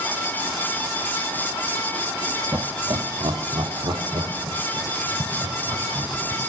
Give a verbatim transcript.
(no speech)